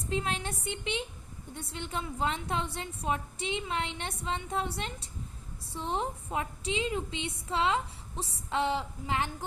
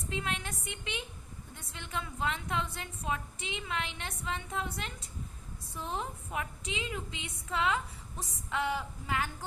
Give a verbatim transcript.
P minus C P. So this will come one thousand forty minus one thousand. So forty rupees का उस man को